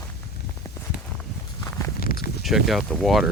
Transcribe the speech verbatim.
Check out the water.